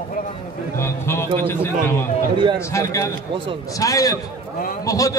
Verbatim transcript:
खबर अच्छे से शायद बहुत